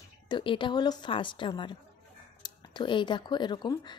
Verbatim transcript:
তো এটা হলো ফার্স্ট আমার। তো এই দেখো এরকম